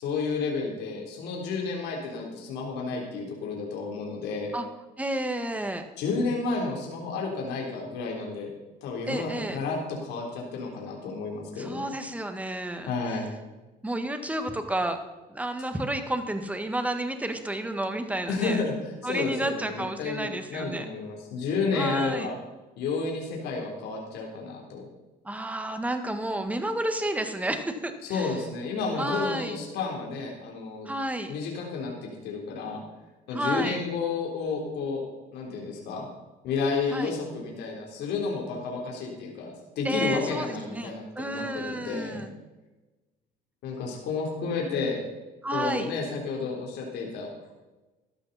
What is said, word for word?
そういうレベルで、そのじゅうねんまえってなるとスマホがないっていうところだとは思うので。あ、ええええええ。じゅうねんまえもスマホあるかないかぐらいなんで、多分世ええの中ガええ。ラッと変わっちゃってるのかなと思いますけど。そうですよね。はい。もう YouTube とか、あんな古いコンテンツ未だに見てる人いるの？みたいなね、ノリになっちゃそうですよね。絶対うかもしれないですなるとよね。思います。じゅうねんあれはい。ば、容易に世界は変わっちゃうかなと。ああ、なんかもう目まぐるしいですね。そうですね、今も情はい。報のスパンがね、あの、はい。短くなってきてるから、ま、じゅうねんはい。ごをこう、何て言うんですか、未来予はい。測みたいなするのも馬鹿馬鹿しいっていうか、できるええ、そうわけないみたいですね。うなことになってるんで。ーん。なんかそこも含めて、はい。こうね、先ほどおっしゃっていた